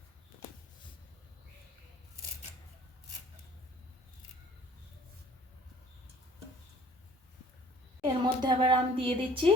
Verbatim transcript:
এর মধ্যে আবার আমি দিয়ে দিচ্ছি